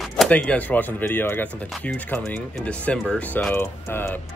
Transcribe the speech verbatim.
Thank you guys for watching the video. I got something huge coming in December, so uh,